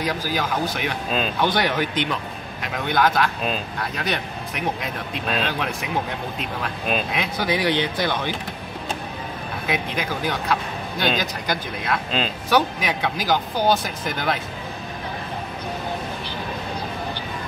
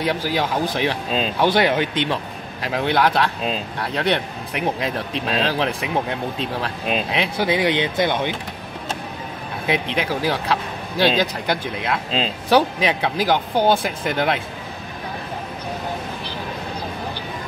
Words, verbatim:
飲水有口水啊，嗯，口水又去掂啊，係咪會揦渣？嗯，啊有啲人唔醒目嘅就掂埋啦，我哋醒目嘅冇掂啊嘛。嗯，誒，所以你呢個嘢擠落去，啊，佢 detect 到呢個級，因為一齊跟住嚟啊。嗯。So 你係撳呢個 four set satellite。